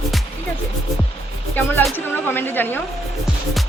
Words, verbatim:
ঠিক আছে, কেমন লাগছে তোমরা কমেন্টে জানিও।